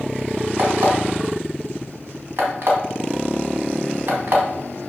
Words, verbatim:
(no speech)